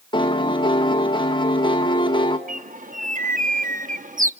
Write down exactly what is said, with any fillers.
(no speech)